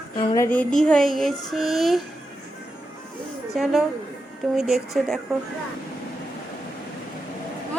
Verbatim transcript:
আমরা রেডি হয়ে গেছি, চলো তুমি দেখছো দেখো।